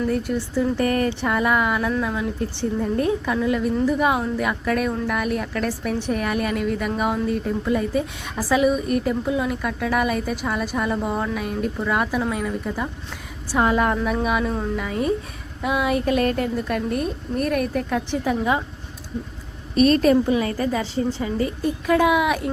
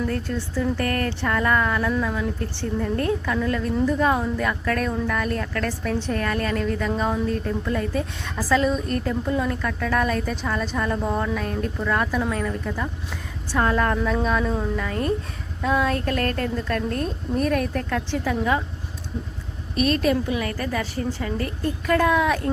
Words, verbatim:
ఇది చూస్తుంటే చాలా ఆనందం అనిపించిందండి. కన్నుల విందుగా ఉంది. అక్కడే ఉండాలి, అక్కడే స్పెండ్ చేయాలి అనే విధంగా ఉంది ఈ టెంపుల్ అయితే. అసలు ఈ టెంపుల్లోని కట్టడాలు అయితే చాలా చాలా బాగున్నాయండి. పురాతనమైనవి కదా, చాలా అందంగానూ ఉన్నాయి. ఇక లేట్ ఎందుకండి, మీరైతే ఖచ్చితంగా ఈ టెంపుల్ని అయితే దర్శించండి. ఇక్కడ